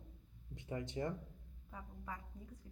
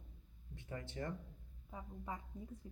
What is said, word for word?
Witajcie. Paweł Bartnik z